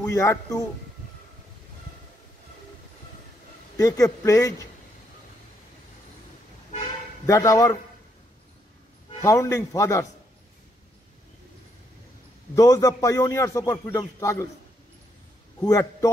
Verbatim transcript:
we had to take a pledge that our founding fathers, those the pioneers of our freedom struggles, who had taught